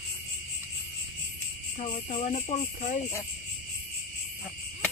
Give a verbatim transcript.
Tawa-tawa na pol guys.